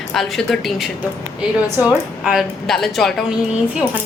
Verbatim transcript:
আলু সেদ্ধ ডিম সেদ্ধ এই রয়েছে ওর। আর ডালের জলটাও নিয়ে নিয়েছি ওখানে